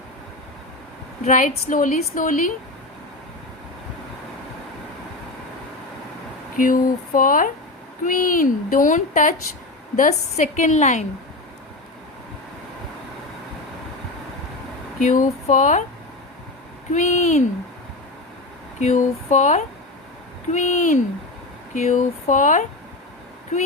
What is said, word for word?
Write slowly, slowly. Q for queen. Don't touch the second line. Q for queen. Q for queen. Q for